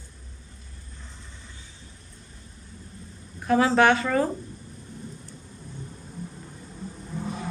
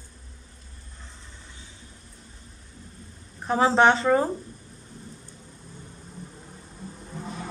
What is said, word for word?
Common bathroom.